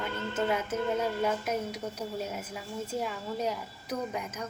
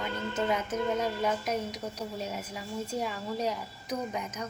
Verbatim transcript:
Morning. তো রাতের বেলা ব্লগটা এন্ড করতে ভুলে গেছিলাম। ওই যে আঙুলে এত ব্যথা